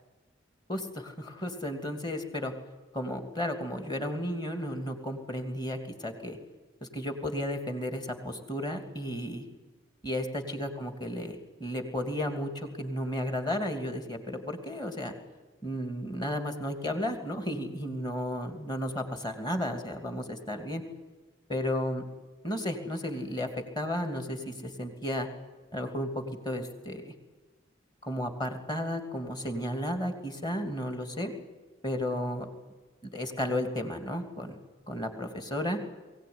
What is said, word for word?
Justo, justo. Entonces, pero como, claro, como yo era un niño, no no comprendía quizá que, pues, que yo podía defender esa postura y y a esta chica como que le le podía mucho que no me agradara, y yo decía: "¿Pero por qué? O sea, mm, nada más no hay que hablar, ¿no? Y y no no nos va a pasar nada, o sea, vamos a estar bien". Pero no sé, no sé, le afectaba, no sé si se sentía a lo mejor un poquito, este, como apartada, como señalada quizá, no lo sé, pero escaló el tema, ¿no? Con con la profesora